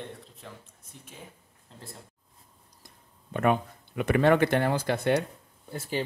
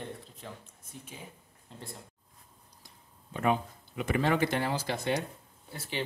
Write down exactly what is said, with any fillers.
descripción. Así que empecemos. Bueno, lo primero que tenemos que hacer es que